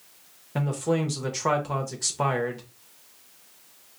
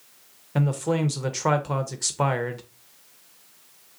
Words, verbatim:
and the flames of the tripods expired.